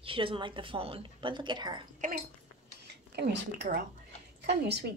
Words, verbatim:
She doesn't like the phone, but look at her. Come here. Come here, sweet girl. Come here, sweet